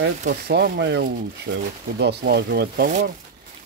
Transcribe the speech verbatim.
Это самое лучшее. Вот куда слаживать товар.